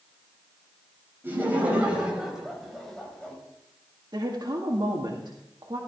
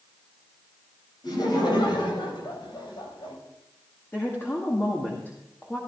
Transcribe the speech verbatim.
There had come a moment, quite